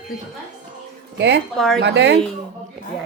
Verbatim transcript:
Okay, Madeng.